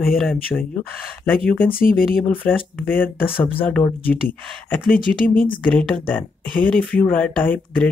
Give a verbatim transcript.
here I am showing you. Like you can see variable first where the sabza.gt, actually gt means greater than. Here if you write type greater